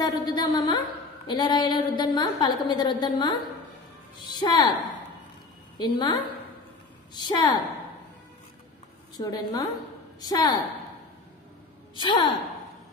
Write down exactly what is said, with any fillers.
రుద్దుదామమ్మా. ఎలా రాయాలో రుద్దన్మా, పలక మీద రుద్దన్మా. షర్ ఎన్మా షర్. చూడన్మా షర్ షర్.